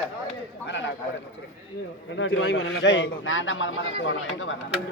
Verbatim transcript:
நான் தான் மத மதம் போறேன் எங்க வரணும்